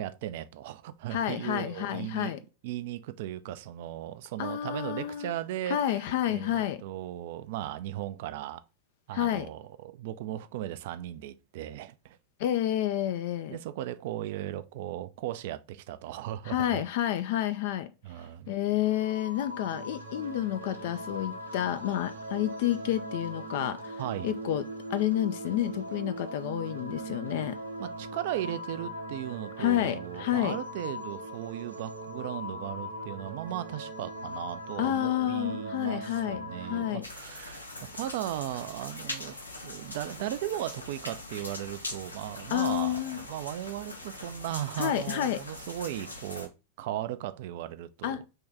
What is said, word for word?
やってねとはいはいいうはい言いに、はい。言いに行くというか、その、そのためのレクチャーああ、で、はいはいえっはい。と、まあ、日本から、あはい。の、僕も含めてさんにんで行って、えええで、えええそこでこう、いろいろこう、講師やってきたと。はいはいはいはい。うん、えー、なんかイ、インドの方、そういった、まあ、アイティー 系っていうのか、はい。結構、あれなんですよね、得意な方が多いんですよね。まあ、力入れてるっていうのはい、と、まあ、あるはい。程度そういうバックグラウンドがあるっていうのは、まあまあ確かかなと思ああ、はいいますはいね。た、はい。ただ、あの、誰、誰でもが得意かって言われると、まあまあ、まああ我々とそんな、あはいはの、もい。のすごい、こう、変わるかと言われるあ、と、